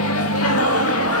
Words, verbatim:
(no speech)